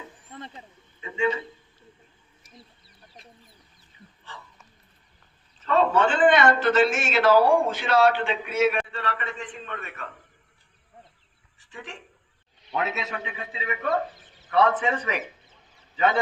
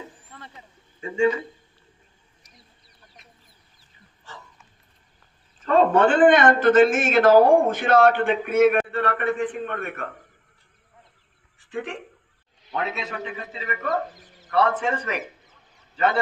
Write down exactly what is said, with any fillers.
ಮೊದಲನೇ ಹಂತದಲ್ಲಿ ಈಗ ನಾವು ಉಸಿರಾಟದ ಕ್ರಿಯೆಗಳು ಆ ಕಡೆ ಫೇಸಿಂಗ್ ಮಾಡ್ಬೇಕಾ ಸ್ಥಿತಿ, ಮೊಣಕೆ ಸೊಂಟಕ್ಕೆ ಹತ್ತಿರಬೇಕು, ಕಾಲ್ ಸೇರಿಸ್ಬೇಕು.